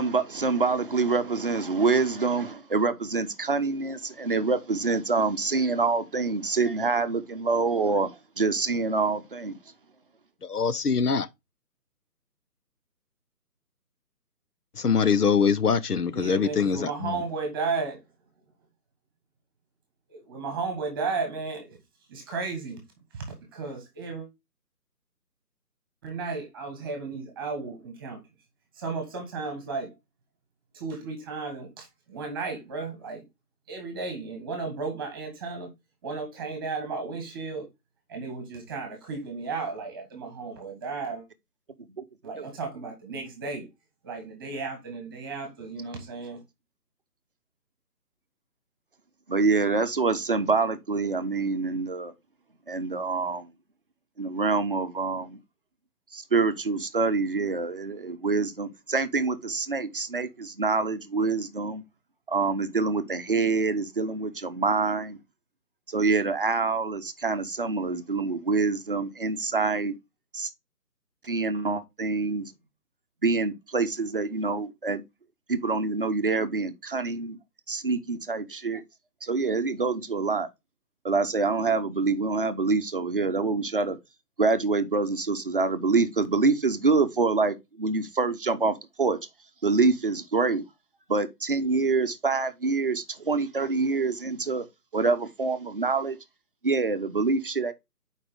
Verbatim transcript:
symbolically represents wisdom. It represents cunningness, and it represents um, seeing all things, sitting high, looking low, or just seeing all things. The all-seeing eye. Somebody's always watching because yeah, everything man, is. When my homeboy died, when my homeboy died, man, it's crazy because every, every night I was having these owl encounters. Some of sometimes like two or three times in one night, bro. Like every day, and one of them broke my antenna. One of them came down to my windshield, and it was just kind of creeping me out. Like after my homeboy died, like I'm talking about the next day. Like the day after and the day after, you know what I'm saying? But yeah, that's what symbolically, I mean, in the in the um in the realm of um spiritual studies, yeah, it, it, wisdom. Same thing with the snake. Snake is knowledge, wisdom. Um, it's dealing with the head. It's dealing with your mind. So yeah, the owl is kind of similar. It's dealing with wisdom, insight, seeing all things. Being places that, you know, that people don't even know you're there, being cunning, sneaky type shit. So, yeah, it goes into a lot. But like I say, I don't have a belief. We don't have beliefs over here. That's what we try to graduate brothers and sisters out of belief, because belief is good for, like, when you first jump off the porch. Belief is great. But ten years, five years, twenty, thirty years into whatever form of knowledge, yeah, the belief shit